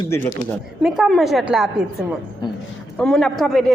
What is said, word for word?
Des jot, madame. Mais comment je te l'ai appelé, moi? On m'a pas